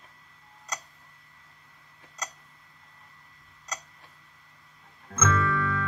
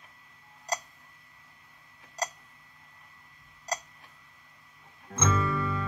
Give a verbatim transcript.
(no speech)